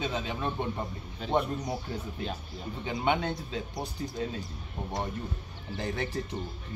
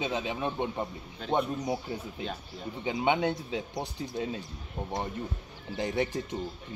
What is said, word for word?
that they have not gone public, Very who are doing more crazy things. Yeah, yeah. If we can manage the positive energy of our youth and direct it to